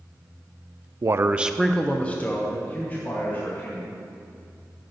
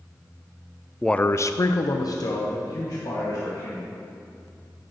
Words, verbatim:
Water is sprinkled on the stone and huge fires are kindled.